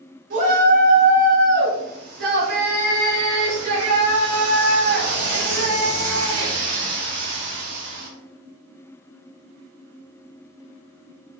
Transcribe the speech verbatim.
(no speech)